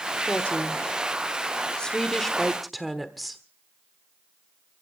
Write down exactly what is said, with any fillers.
thirteen. Swedish baked turnips.